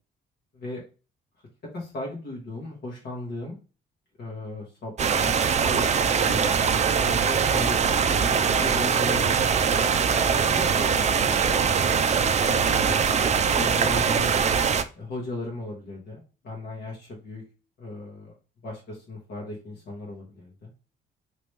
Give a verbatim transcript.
Ve hakikaten saygı duyduğum, hoşlandığım, eee, hocalarım olabilirdi. Benden yaşça büyük, eee, başka sınıflardaki insanlar olabilirdi.